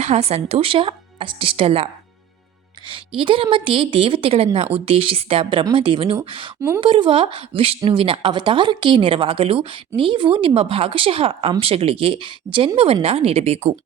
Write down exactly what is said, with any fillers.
ಸಂತೋಷ ಅಷ್ಟಿಷ್ಟಲ್ಲ. ಇದರ ಮಧ್ಯೆ ದೇವತೆಗಳನ್ನು ಉದ್ದೇಶಿಸಿದ ಬ್ರಹ್ಮದೇವನು ಮುಂಬರುವ ವಿಷ್ಣುವಿನ ಅವತಾರಕ್ಕೆ ನೆರವಾಗಲು ನೀವು ನಿಮ್ಮ ಭಾಗಶಃ ಅಂಶಗಳಿಗೆ ಜನ್ಮವನ್ನು ನೀಡಬೇಕು.